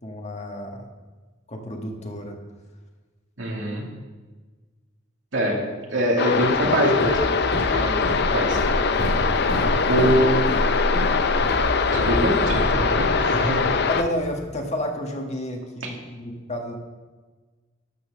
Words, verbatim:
com a, com a produtora. Uhum. É, é, é bem trabalhoso mesmo, quando acontece. O... Ah, não, não, eu ia até falar que eu joguei aqui um bocado